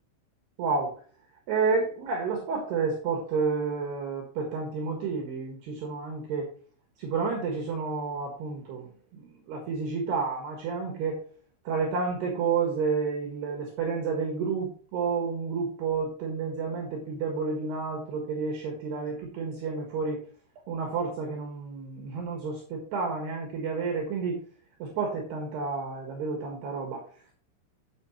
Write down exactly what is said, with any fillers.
Wow. Eh, beh, lo sport è sport eh, per tanti motivi, ci sono anche, sicuramente ci sono appunto la fisicità, ma c'è anche tra le tante cose il- l'esperienza del gruppo, un gruppo tendenzialmente più debole di un altro che riesce a tirare tutto insieme fuori una forza che non, non sospettava neanche di avere, quindi lo sport è tanta, è davvero tanta roba.